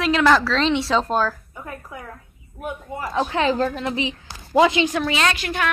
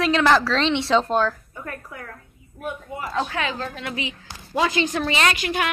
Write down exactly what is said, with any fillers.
Thinking about Granny so far. Okay, Clara. Look, watch. Okay, we're gonna be watching some reaction time.